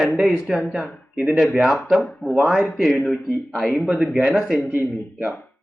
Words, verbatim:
രണ്ട് ഇസ്റ്റു അഞ്ചാണ്. ഇതിന്റെ വ്യാപ്തം മൂവായിരത്തി എഴുന്നൂറ്റി അമ്പത് ഘന സെന്റിമീറ്റർ.